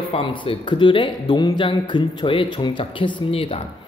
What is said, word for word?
farms, 그들의 농장 근처에 정착했습니다.